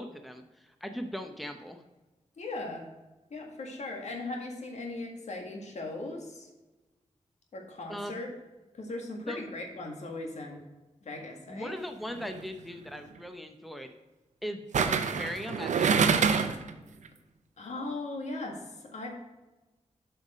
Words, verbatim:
to them. I just don't gamble. Yeah, yeah, for sure. And have you seen any exciting shows or concert? Because um, there's some pretty so, great ones always in Vegas. Eh? One of the ones I did do that I really enjoyed is the Aquarium at Vegas. Oh yes, I